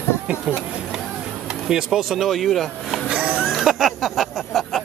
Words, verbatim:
You're supposed to know Yuta.